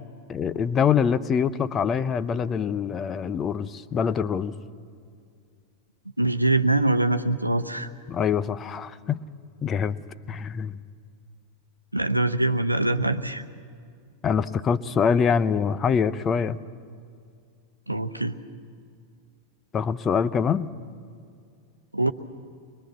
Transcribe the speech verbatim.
الدولة التي يطلق عليها بلد ال- الأرز، بلد الرز. مش دي لبنان ولا أنا فهمت غلط؟ أيوة صح. جامد. لا ده مش جايبه، لا ده عادي. أنا افتكرت السؤال يعني محير شوية. أوكي. تاخد سؤال كمان؟ قول.